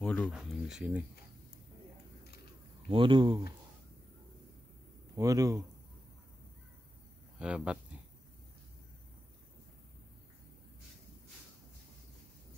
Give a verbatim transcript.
Waduh, yang di sini. Waduh. Waduh. Hebat nih.